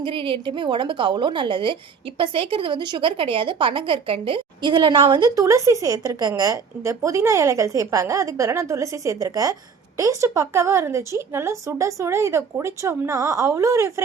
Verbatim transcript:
இன்க்ரீடியண்ட்டுமே உடம்புக்கு அவ்வளோ நல்லது. இப்போ சேர்க்குறது வந்து சுகர் கிடையாது, பனங்கற்கண்டு. இதில் நான் வந்து துளசி சேர்த்துருக்கேங்க. இந்த புதினா இலைகள் சேர்ப்பாங்க, அதுக்கு பதிலாக நான் துளசி சேர்த்துருக்கேன். டேஸ்ட்டு பக்காவாக இருந்துச்சு. நல்லா சுட சுட இதை குடித்தோம்னா அவ்வளோ ரெஃப்ரெஷ்